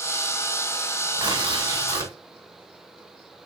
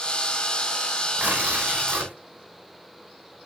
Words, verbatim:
(no speech)